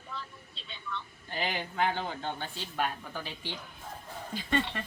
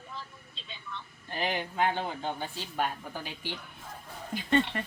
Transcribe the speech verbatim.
เออมาโลดดอกละสิบบาทบ่ต้องได้ติด